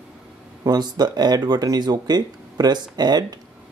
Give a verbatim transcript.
Once the add button is OK, press add.